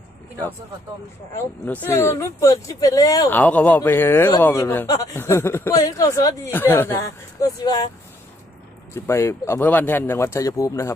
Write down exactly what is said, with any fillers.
พี่น้องส่วนข้าวต้มเอารุ่นเปิดคลิปไปแล้วเอาก็บอกไปเฮ้ยก็บอกไปเลยว่าเห็นเขาสวัสดีแล้วนะก็สิว่าสิไปอำเภอบ้านแท่นจังหวัดชัยภูมินะครับ